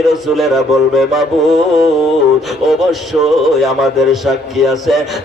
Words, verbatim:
রাসূলেরা বলবে মাবুদ অবশ্যই আমাদের সাক্ষী আছে।